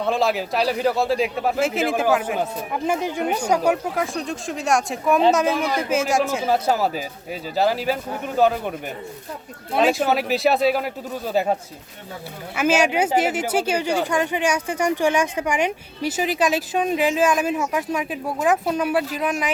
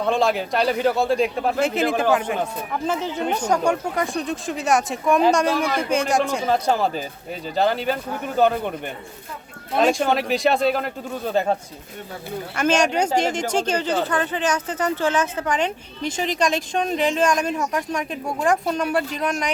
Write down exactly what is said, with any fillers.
ভালো লাগে চাইলে ভিডিও কল দিয়ে দেখতে পারবেন, দেখে নিতে পারবেন। আপনাদের জন্য সকল প্রকার সুযোগ সুবিধা আছে, কম দামের মধ্যে পেয়ে যাচ্ছেন। নতুন আছে আমাদের, এই যে যারা নেবেন খুবই দ্রুত অর্ডার করবেন, কালেকশন অনেক বেশি আছে এই কারণে একটু দ্রুত দেখাচ্ছি। আমি অ্যাড্রেস দিয়ে দিচ্ছি, কেউ যদি সরাসরি আসতে চান চলে আসতে পারেন। মিশরি কালেকশন, রেলওয়ে আলামিন hawkers market Bogura. Phone number zero nine